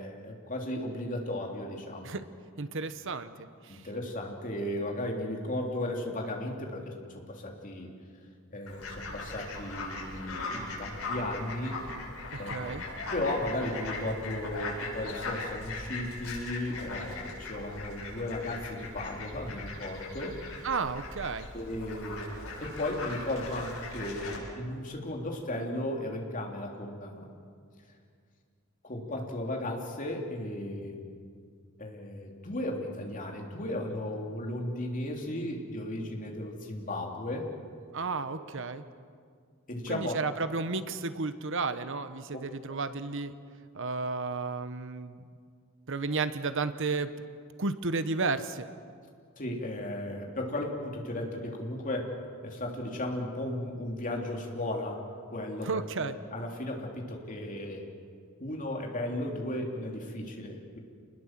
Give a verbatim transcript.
È quasi obbligatorio, diciamo. Interessante. Interessante, magari mi ricordo adesso vagamente perché son son passati ehm, son passati tanti anni, Okay. ehm, però magari mi ricordo che poi siamo stati usciti, ehm, c'erano due ragazzi di Padova, mi ricordo, Ah, okay. ehm, e poi mi ricordo anche che in un secondo ostello ero in camera con con quattro ragazze e, ehm, due erano italiane, due erano londinesi di origine dello Zimbabwe Ah, okay. e Quindi diciamo c'era proprio un mix culturale, no, vi siete ritrovati lì, uhm, provenienti da tante p culture diverse. sì, ehm, per quello appunto ti ho detto che comunque è stato diciamo un po' un un viaggio a suola quello, Okay. perché alla fine ho capito che uno è bello, due non è difficile. Qui